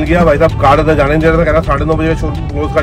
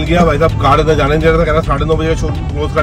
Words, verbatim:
किया भाई साहब, गार्ड जाने नहीं देता, कहना साढ़े नौ बजे क्लोज कर